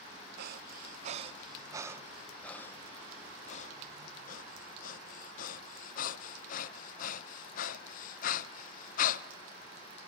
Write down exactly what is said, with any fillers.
(no speech)